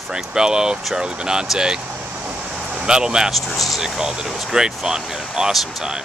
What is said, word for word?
Frank Bello, Charlie Benante, the Metal Masters as they called it. It was great fun. We had an awesome time.